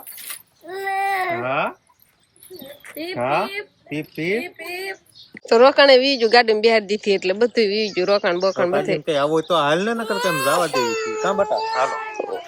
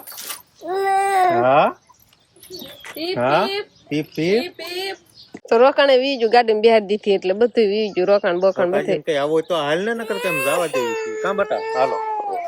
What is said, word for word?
હા હા પીપ પીપ તો રોકાણે વીજુ ગાડી બેહાર દીધી એટલે બધું વીજુ રોકાણ બોકાણ બધું કઈ આવો તો હાલ ને નકર કેમ જવા દેવી કા બટા હાલો